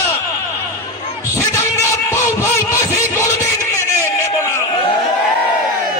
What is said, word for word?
সেটা আমরা বহুফল মাঝে কোনোদিন মেনে নেব না।